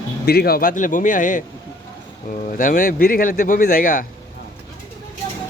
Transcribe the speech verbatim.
বিড়ি খাওয়া বাদ দিলে বমি আহে ও তার মানে বিড়ি খেলে তো বমি জায়গা